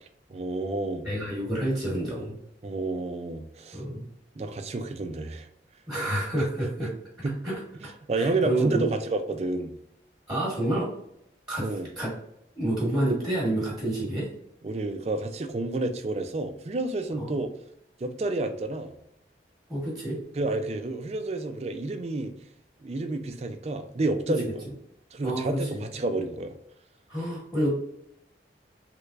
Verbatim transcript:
오, 내가 욕을 할지언정. 오, 어. 나 같이 욕했던데. 나 형이랑 군대도 그러면, 같이 갔거든. 아, 정말? 갓, 어, 갓, 뭐 동반입 대 아니면 같은 시기에? 우리가 같이 공군에 지원해서 훈련소에서는 어, 또 옆자리에 앉잖아. 어, 그치. 그, 아니, 그 훈련소에서 우리가 이름이, 이름이 비슷하니까 내 그치, 옆자리인 거야. 그치. 그리고 아, 쟤한테도 그치. 같이 가버린 거야. 헉, 아니,